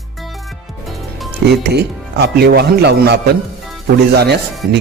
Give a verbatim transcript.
येथे आपले वाहन लावून आपण पुढे जाण्यास